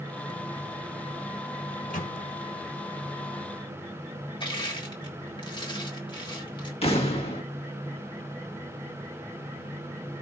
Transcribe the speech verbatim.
(no speech)